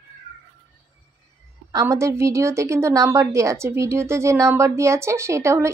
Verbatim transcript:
আমাদের ভিডিওতে কিন্তু নাম্বার দেওয়া আছে, ভিডিওতে যে নাম্বার দেওয়া আছে সেটা হলো